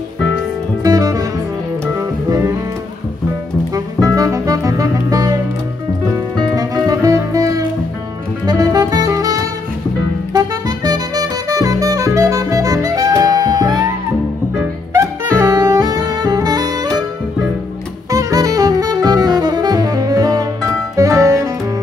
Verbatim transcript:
(no speech)